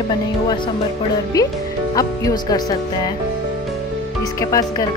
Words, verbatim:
बने हुआ सांभर पाउडर भी आप यूज़ कर सकते हैं। जिसके पास घर